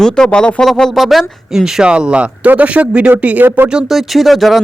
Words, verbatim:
দ্রুত ভালো ফলাফল পাবেন ইনশাআল্লাহ। তো দর্শক ভিডিওটি এ পর্যন্তই ছিল। যারা